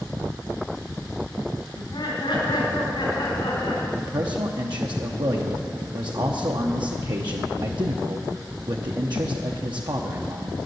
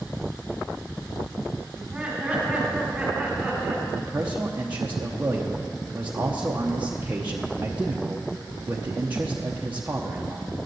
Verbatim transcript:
The personal interest of William was also on this occasion identical with the interest of his father-in-law.